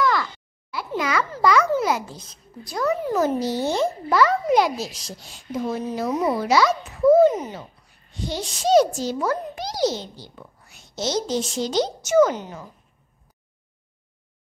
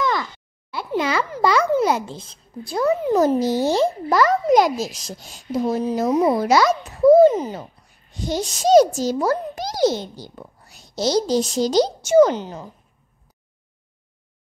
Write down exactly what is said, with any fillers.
তার নাম বাংলাদেশ, জন্ম নিয়ে বাংলাদেশে ধন্য মোরা ধন্য, হেসে জীবন বিলিয়ে দেব এই দেশেরই জন্য।